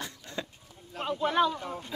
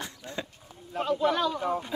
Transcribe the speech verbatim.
เรา